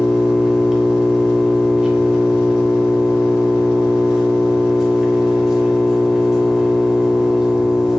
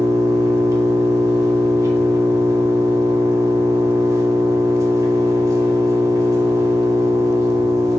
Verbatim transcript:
(no speech)